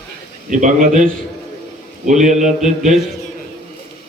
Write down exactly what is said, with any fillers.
এই বাংলাদেশ ওলি আল্লাহদের দেশ,